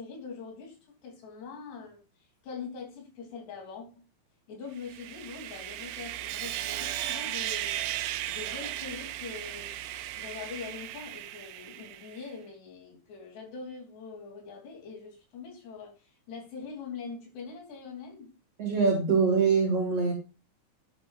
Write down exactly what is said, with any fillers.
séries d'aujourd'hui, je trouve qu'elles sont moins euh, qualitatives que celles d'avant. Et donc, je me suis dit, bon, bah, je vais faire des vraies séries que j'ai regardées il y a longtemps et que j'ai oubliées, mais que j'adorais re- regarder. Et je suis tombée sur la série Homeland. Tu connais la série Homeland? J'ai adoré Homeland.